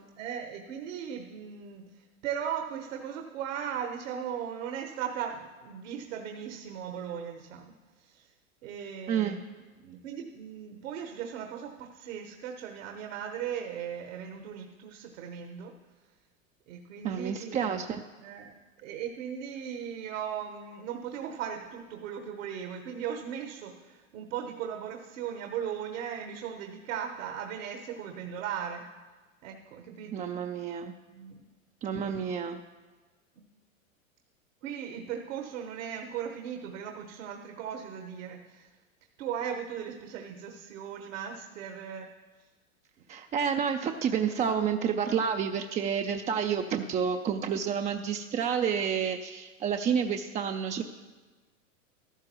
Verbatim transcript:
Eh, e quindi, mh, però questa cosa qua, diciamo, non è stata vista benissimo a Bologna, diciamo. Mm. E quindi mh, poi è successa una cosa pazzesca, cioè mia- a mia madre è, è venuto un ictus tremendo e Ah, mi quindi, spiace. eh, e e quindi ho- non potevo fare tutto quello che volevo e quindi ho smesso un po' di collaborazioni a Bologna e mi sono dedicata a Venezia come pendolare. Ecco, hai capito? Mamma mia, mamma mia. E qui il percorso non è ancora finito perché dopo ci sono altre cose da dire. Tu hai avuto delle specializzazioni, master? Eh no, infatti pensavo mentre parlavi, perché in realtà io appunto ho concluso la magistrale alla fine quest'anno, cioè